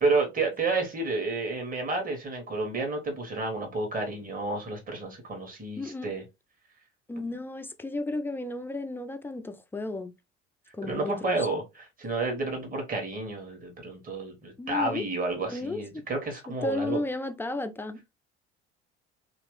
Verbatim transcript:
Pero te, te iba a decir, eh, eh, me llama la atención, en Colombia no te pusieron algún apodo cariñoso, las personas que Mm, mm. conociste, No, es que yo creo que mi nombre no da tanto juego pero como no por otros. juego, sino de, de pronto por cariño, de, de pronto No, Tavi o algo no así. sé. Creo que es Todo como el mundo me algo, llama Tabata.